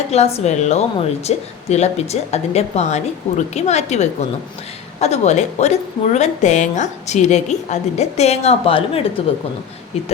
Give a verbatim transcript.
Glass വെള്ളവും ഒഴിച്ച് തിളപ്പിച്ച് അതിൻ്റെ പാനി കുറുക്കി മാറ്റി വെക്കുന്നു. അതുപോലെ ഒരു മുഴുവൻ തേങ്ങ ചിരകി അതിൻ്റെ തേങ്ങാപ്പാലും എടുത്തു വെക്കുന്നു. ഇത്ര